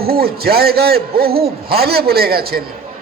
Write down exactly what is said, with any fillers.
বহু জায়গায় বহু ভাবে বলে গেছেন।